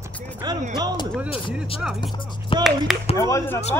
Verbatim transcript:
Let him roll it. He just fell. He just fell. Bro, he just threw it. It wasn't a foul.